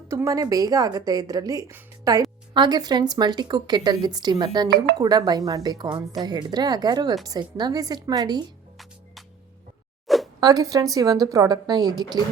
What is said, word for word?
ತುಂಬಾ ಬೇಗ ಆಗುತ್ತೆ ಇದರಲ್ಲಿ ಟೈಮ್. ಹಾಗೆ friends, multi cook kettle with ಸ್ಟೀಮರ್ನ ನೀವು ಕೂಡ ಬೈ ಮಾಡಬೇಕು ಅಂತ ಹೇಳಿದ್ರೆ ಅಗ್ಯಾರೋ ವೆಬ್ಸೈಟ್ನ ವಿಸಿಟ್ ಮಾಡಿ. ಹಾಗೆ ಫ್ರೆಂಡ್ಸ್, ಈ ಒಂದು ಪ್ರಾಡಕ್ಟ್ನ ಹೇಗೆ ಕ್ಲೀನ್